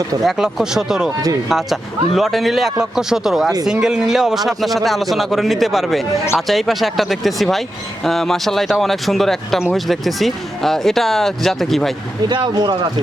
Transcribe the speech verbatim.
এক লক্ষ সতেরো। আচ্ছা, লটে নিলে এক লক্ষ সতেরো, আর সিঙ্গেল নিলে অবশ্যই আপনার সাথে আলোচনা করে নিতে পারবে। আচ্ছা, এই পাশে একটা দেখতেছি ভাই, মাশাআল্লাহ, এটাও অনেক সুন্দর একটা মহিষ দেখতেছি। এটা জাতে কি ভাই? এটা মোরা জাতে।